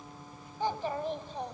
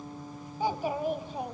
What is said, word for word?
That's a real thing.